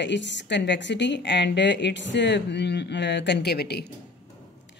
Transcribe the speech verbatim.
its convexity and its uh, concavity.